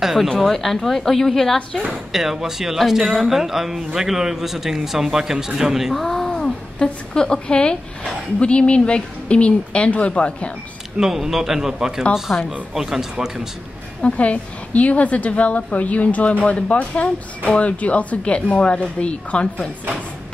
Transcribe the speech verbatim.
Uh, For no. Droid, Android? Oh, you were here last year? Yeah, I was here last year, November? And I'm regularly visiting some bar camps in Germany. Oh, that's good. Okay. What do you mean? Reg you mean Android bar camps? No, not Android bar camps. All kinds. Uh, all kinds of bar camps. Okay. You as a developer, you enjoy more the bar camps, or do you also get more out of the conferences?